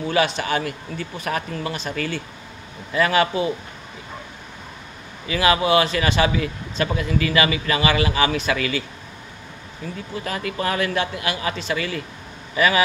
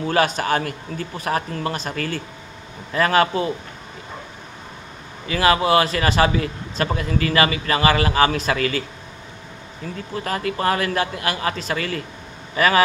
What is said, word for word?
mula sa amin, hindi po sa ating mga sarili. Kaya nga po, yun nga po ang sinasabi, sapagkat hindi namin pinangaral ang aming sarili. Hindi po ating pangalan natin ang ating sarili. Kaya nga,